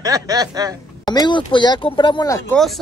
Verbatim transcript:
Amigos, pues ya compramos las cosas.